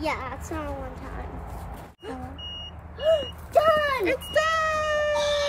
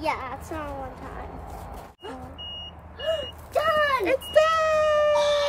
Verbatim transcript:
Yeah, it's not one time. Uh, done! It's done!